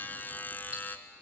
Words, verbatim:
(no speech)